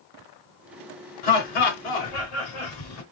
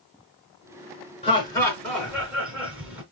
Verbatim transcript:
(no speech)